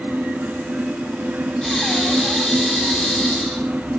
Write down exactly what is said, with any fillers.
(no speech)